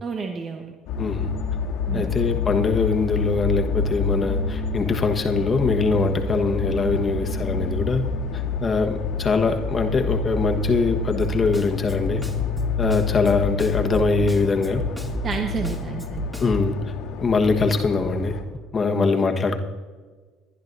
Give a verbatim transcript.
అవునండి. అవును. హ్మ్. అయితే పండుగ విందుల్లో గాని, లేకపోతే మన ఇంటి ఫంక్షన్‌లో మిగిలిన వంటకాలను ఎలా వినియోగిస్తారనేది గూడా ఆహ్, చాలా అంటే ఒక మంచి పద్ధతిలో వివరించారండి. ఆహ్, చాలా అంటే అర్థమయ్యే విధంగా. థాంక్స్ అండి. థాంక్స్ అండి. హ్మ్. మళ్ళీ కలుసుకుందామండి. మ మళ్ళీ మాట్లాడుకుందాం.